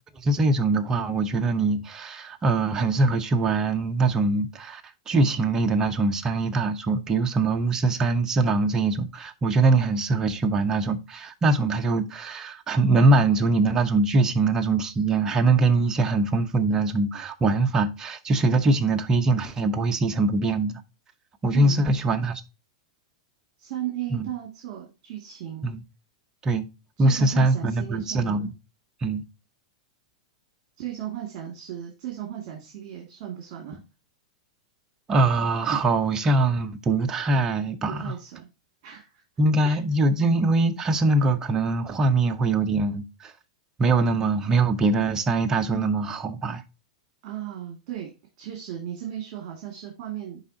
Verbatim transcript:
你是这种的话，我觉得你，呃，很适合去玩那种剧情类的那种三 A 大作，比如什么《巫师三》《只狼》这一种，我觉得你很适合去玩那种，那种它就很能满足你的那种剧情的那种体验，还能给你一些很丰富的那种玩法，就随着剧情的推进，它也不会是一成不变的。我觉得你适合去玩那种，三 A 嗯大作剧情嗯，对，《巫师三》和最终幻想那个《只狼》，系列算吗？嗯。最终幻想是最终幻想系列算不算啊？呃，好像不太不太吧，算。应该就就因为它是那个可能画面会有点没有那么没有别的三 A 大作那么好吧。啊，对，确实你这么一说，好像是画面